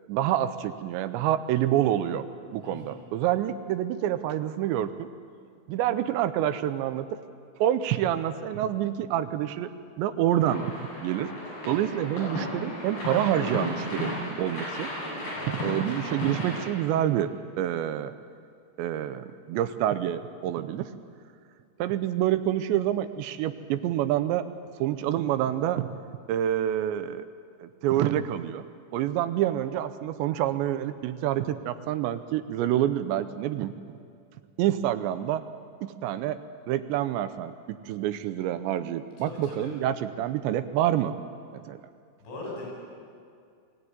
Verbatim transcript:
daha az çekiniyor. Yani daha eli bol oluyor bu konuda. Özellikle de bir kere faydasını gördü. Gider bütün arkadaşlarını anlatır. on kişiyi anlatsa en az bir iki arkadaşı da oradan gelir. Dolayısıyla hem müşteri hem para harcayan müşteri olması e, bir işe girişmek için güzel bir e, e, gösterge olabilir. Tabii biz böyle konuşuyoruz ama iş yap, yapılmadan da, sonuç alınmadan da e, teoride kalıyor. O yüzden bir an önce aslında sonuç almaya yönelik bir iki hareket yapsan belki güzel olabilir. Belki ne bileyim Instagram'da iki tane reklam versen üç yüz beş yüz lira harcayıp bak bakalım gerçekten bir talep var mı mesela.